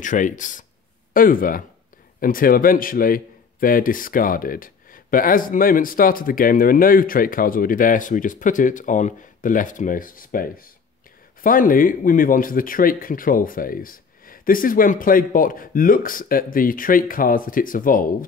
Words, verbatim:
traits over until eventually they're discarded. But as the moment started the game, there are no trait cards already there, so we just put it on the leftmost space. Finally, we move on to the trait control phase. This is when PlagueBot looks at the trait cards that it's evolved